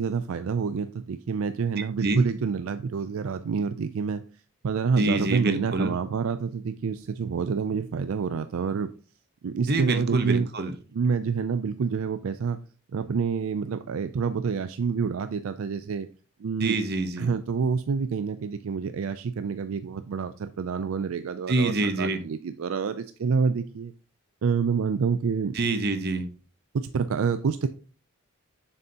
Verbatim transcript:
ज़्यादा फ़ायदा हो गया। तो देखिए मैं जो है जी, ना जी। बिल्कुल एक जो नल्ला बेरोज़गार आदमी और देखिए मैं पंद्रह जी, हज़ार जी, रुपए महीना बिल्कुल। कमा पा रहा था, तो देखिए उससे जो बहुत ज़्यादा मुझे फ़ायदा हो रहा था। और जी, इसके अलावा बिल्कुल, देखिए बिल्कुल। मैं जो है ना बिल्कुल जो है वो पैसा अपने मतलब अ, थोड़ा बहुत अय्याशी में भी उड़ा देता था। जैसे जी, उम, जी, जी। तो वो उसमें भी कहीं न कहीं देखिए मुझे अय्याशी करने का भी एक बहुत बड़ा अवसर प्रदान हुआ नरेगा द्वारा जी, और जी, जी। सरकार की नीति द्वारा। और इसके अलावा देखिए अ, मैं मानता हूँ कि जी, जी, जी। कुछ प्रका अ, कुछ तक